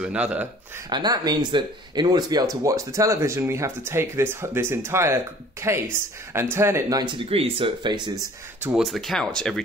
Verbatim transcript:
to another. And that means that in order to be able to watch the television, we have to take this, this entire case and turn it ninety degrees so it faces towards the couch every